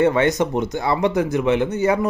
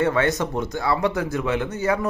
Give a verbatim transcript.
வயசை பொறுத்து ஐம்பத்தஞ்சு ரூபாயிலேருந்து இரநூறு